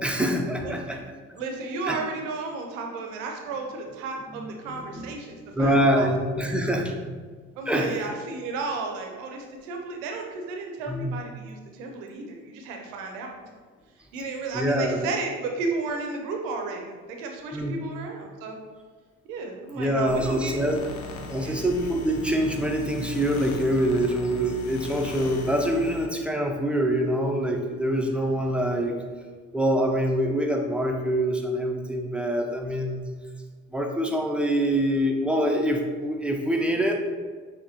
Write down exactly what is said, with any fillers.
Listen, you already know I'm on top of it. I scroll to the top of the conversations to find Right. gold. I'm like, yeah, I seen it all. Like, oh, this the template. They don't, because they didn't tell anybody to use the template either. You just had to find out. You didn't really. I mean, they Yeah. said it, but people weren't in the group already. They kept switching Mm. people around. So yeah, I'm like, no, Yeah, we as I gonna be. said, as I said before, they change many things here, like every day. So it's also that's the reason it's kind of weird, you know. Like there is no one like. Well, I mean, we, we got Marcus and everything, but I mean, Marcus only. Well, if if we need it,